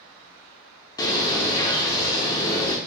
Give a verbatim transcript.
(no speech)